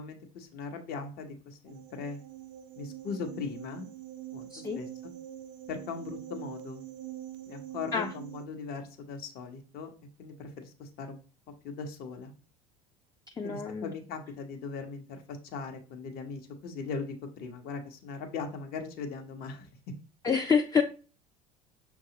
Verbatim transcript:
Momento in cui sono arrabbiata dico sempre: "Mi scuso prima", molto Sì. spesso, "perché ho un brutto mood. Mi accorgo che Ah. ho un modo diverso dal solito e quindi preferisco stare un po' più da sola". Che Quindi se poi non mi capita di dovermi interfacciare con degli amici o così, glielo dico prima: "Guarda che sono arrabbiata, magari ci vediam domani".